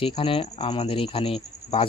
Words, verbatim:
সেখানে আমাদের এখানে বাজার